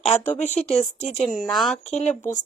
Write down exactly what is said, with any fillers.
এত বেশি টেস্টি যে না খেলে বুঝতে